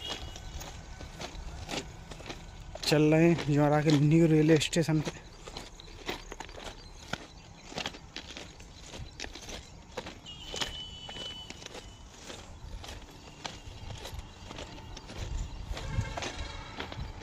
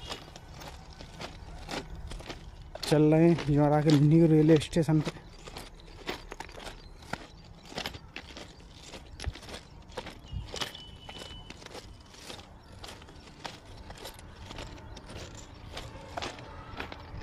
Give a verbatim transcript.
चल रहे हैं जौरा के न्यू रेलवे स्टेशन पे।